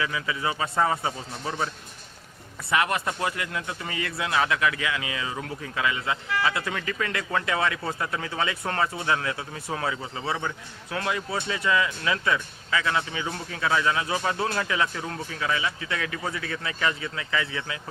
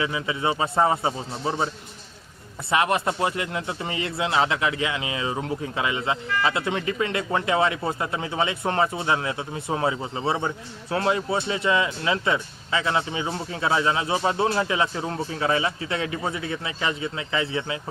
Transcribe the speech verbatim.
नंतर जवळपास सहा वाजता पोहोचणार बरोबर. सहा वाजता पोहोचल्यानंतर तुम्ही एक जण आधार कार्ड घ्या आणि रूम बुकिंग करायला जा. आता तुम्ही डिपेंड आहे कोणत्या वारी पोहोचता, तर मी तुम्हाला एक सोमवारचं उदाहरण देतो. तुम्ही सोमवारी पोहोचलं बरोबर. सोमवारी पोहोचल्याच्या नंतर काय करणार तुम्ही रूम बुकिंग करायला जाणार. जवळपास दोन घंटे लागते रूम बुकिंग करायला. तिथे काही डिपॉझिट घेत नाही, कॅश घेत नाही, काहीच घेत नाही.